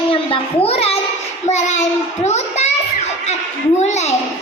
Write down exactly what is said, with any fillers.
yang bakuran, meraih prutas at gulay.